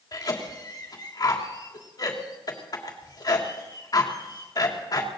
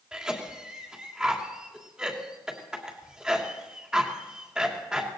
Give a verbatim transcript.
(no speech)